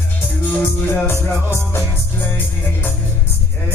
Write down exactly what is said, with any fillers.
to the promised place.